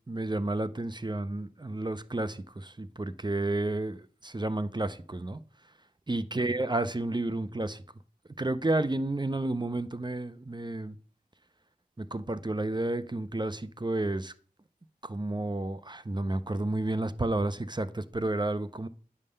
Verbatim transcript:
Me llama la atención los clásicos y por qué se llaman clásicos, ¿no? ¿Y qué hace un libro un clásico? Creo que alguien en algún momento me, me, me compartió la idea de que un clásico es como, ay, no me acuerdo muy bien las palabras exactas, pero era algo como